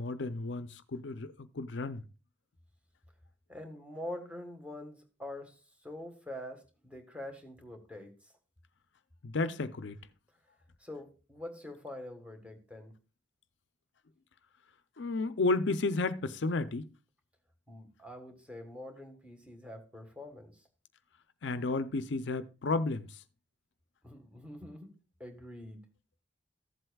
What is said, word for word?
modern ones could r- could run. And modern ones are so fast they crash into updates. That's accurate. So, what's your final verdict then? Mm, old P Cs had personality, Mm, I would say modern P Cs have performance. and all P Cs have problems. Agreed.